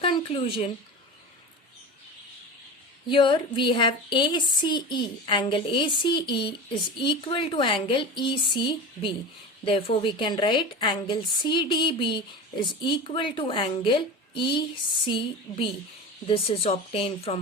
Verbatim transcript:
conclusion. Here we have A C E. Angle A C E is equal to angle E C B. Therefore, we can write angle C D B is equal to angle E C B. This is obtained from